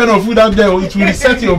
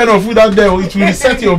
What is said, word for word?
Kind of food out there, it will reset your